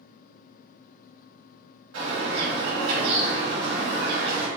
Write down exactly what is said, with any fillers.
(no speech)